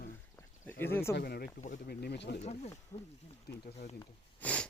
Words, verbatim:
এদের একটু পরে তুমি নেমে চলে যাবে তিনটা সাড়ে তিনটা